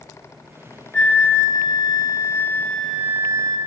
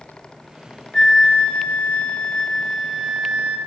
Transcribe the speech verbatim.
(no speech)